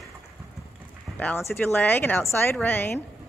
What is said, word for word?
Balance with your leg and outside rein.